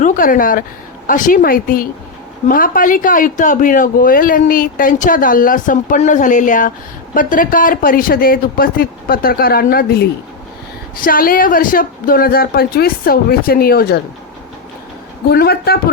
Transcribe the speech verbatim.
सुरू करणार अशी माहिती महापालिका आयुक्त अभिनव गोयल यांनी त्यांच्या दालनात संपन्न झालेल्या पत्रकार परिषदेत उपस्थित पत्रकारांना दिली. शालेय वर्ष दोन हजार पंचवीस सव्वीसचे नियोजन गुणवत्ता